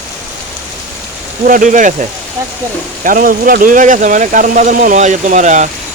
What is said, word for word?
পুরা ডুবে গেছে কারণ পুরা ডুবে গেছে মানে কারণ বাজার মনে হয় যে তোমার